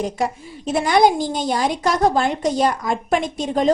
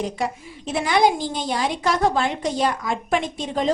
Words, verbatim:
இருக்கு. இதனால நீங்க யாருக்காக வாழ்க்கைய அர்ப்பணித்தீர்களோ